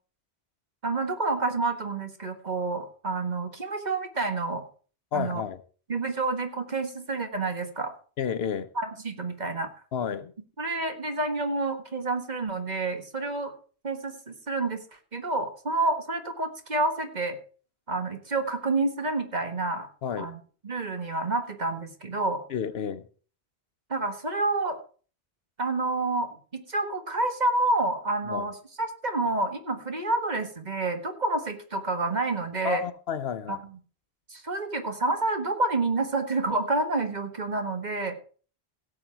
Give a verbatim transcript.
あ、まあ、どこの会社もあると思うんですけど、こう、あの、勤務表みたいのを、あの、はいはい。ウェブ上でこう提出するじゃないですか。ええ、えタイムシートみたいな。え、はい。それで残業も計算するので、それを提出するんですけど、その、それとこう付き合わせて、あの、一応確認するみたいな、はい。あの、ルールにはなってたんですけど、ええ、ええ、だからそれを、あの、一応こう会社も、あの、はい。出社しても、今フリーアドレスで、どこの席とかがないのああ、で、はいはいはい。あの正直こう探されるどこにみんな座ってるかわからない状況なので、